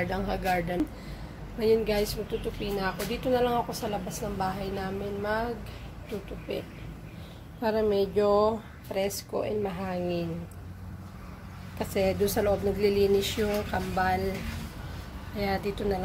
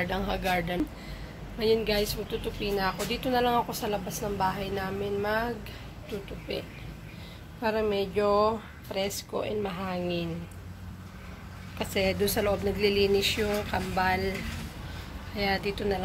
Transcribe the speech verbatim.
Ang ha-garden. Ngayon guys, magtutupi na ako. Dito na lang ako sa labas ng bahay namin magtutupi. Para medyo presko and mahangin. Kasi doon sa loob naglilinis yung kambal. Kaya dito na lang.